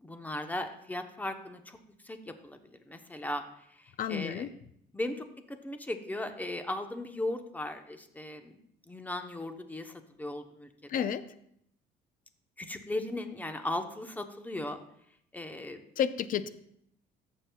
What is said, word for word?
Bunlarda fiyat farkını çok yüksek yapılabilir. Mesela, Anlıyorum. eee, benim çok dikkatimi çekiyor. Eee, aldığım bir yoğurt var, işte, Yunan yoğurdu diye satılıyor olduğum ülkede. Evet. Küçüklerinin, yani altılı satılıyor. Eee Tek tüketim.